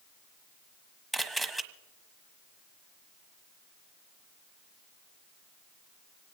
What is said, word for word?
(no speech)